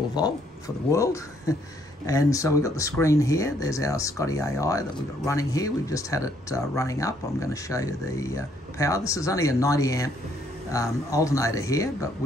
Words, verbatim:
volt for the world. And so we've got the screen here. There's our Scotty A I that we've got running here. We've just had it uh, running up. I'm going to show you the uh, power. This is only a ninety amp um, alternator here, but